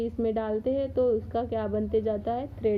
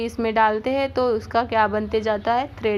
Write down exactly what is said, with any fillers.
इसमें डालते हैं तो उसका क्या बनते जाता है, थ्रेड